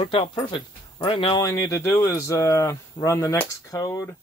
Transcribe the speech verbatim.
Worked out perfect. All right, now all I need to do is uh, run the next code.